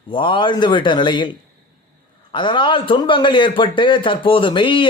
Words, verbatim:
வாழ்ந்துவிட்ட நிலையில் அதனால் துன்பங்கள் ஏற்பட்டு தற்போது மெய்